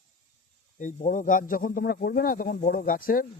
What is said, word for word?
এই বড় গাছ যখন তোমরা করবে না, তখন বড় গাছের